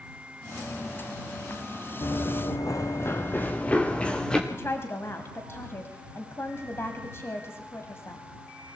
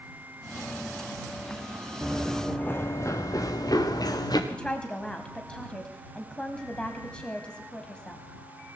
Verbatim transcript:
She tried to go out, but tottered and clung to the back of a chair to support herself.